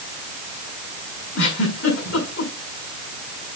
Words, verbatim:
(no speech)